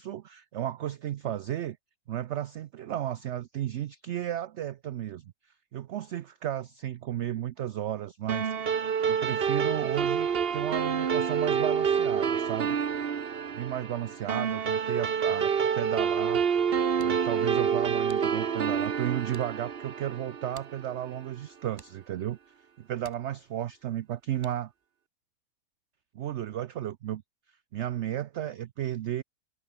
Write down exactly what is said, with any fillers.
isso é uma coisa que tem que fazer, não é para sempre, não. Assim, a- tem gente que é adepta mesmo. Eu consigo ficar sem comer muitas horas, mas eu prefiro hoje ter uma alimentação mais balanceada, sabe? Bem mais balanceada, voltei a, a pedalar. É, talvez eu vá amanhã de novo pedalar. Estou indo devagar porque eu quero voltar a pedalar longas distâncias, entendeu? E pedalar mais forte também para queimar gordura. Igual eu te falei, o meu- minha meta é perder